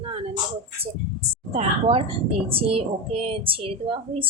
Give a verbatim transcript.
আনন্দ হচ্ছে। তারপর এই যে ওকে ছেড়ে দেওয়া হয়েছে